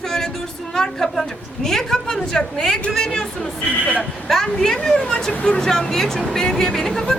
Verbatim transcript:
Öyle dursunlar, kapanacak. Niye kapanacak? Neye güveniyorsunuz siz bu kadar? Ben diyemiyorum açık duracağım diye, çünkü belediye beni kapatıyor.